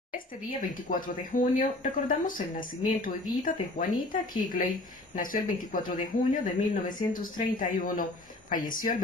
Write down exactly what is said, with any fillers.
Este día veinticuatro de junio recordamos el nacimiento y vida de Juanita Kegley. Nació el veinticuatro de junio de mil novecientos treinta y uno, falleció el